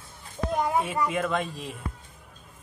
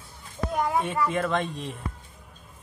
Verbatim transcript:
एक पेयर भाई ये है।